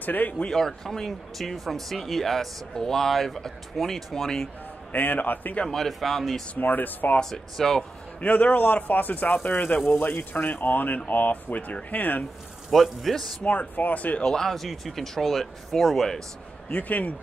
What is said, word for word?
Today we are coming to you from C E S Live twenty twenty, and I think I might have found the smartest faucet. So, you know, there are a lot of faucets out there that will let you turn it on and off with your hand, but this smart faucet allows you to control it four ways. You can